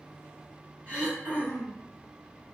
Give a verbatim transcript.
(no speech)